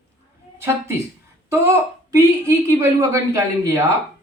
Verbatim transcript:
छत्तीस। तो P E की वैल्यू अगर निकालेंगे आप